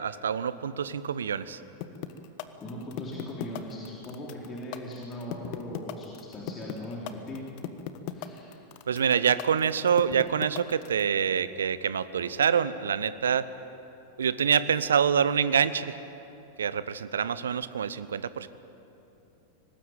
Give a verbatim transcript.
Hasta uno punto cinco millones. uno punto cinco millones. Supongo que tienes un ahorro sustancial, ¿no? En ti. Pues mira, ya con eso, ya con eso que, te, que, que me autorizaron, la neta, yo tenía pensado dar un enganche que representará más o menos como el cincuenta por ciento.